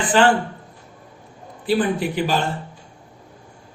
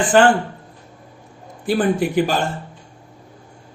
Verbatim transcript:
सांग. ती म्हणते की बाळा